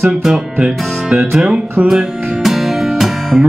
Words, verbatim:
Some felt picks that don't click.